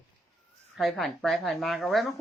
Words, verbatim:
ใครผ่านไปผ่านมาก็แวะมา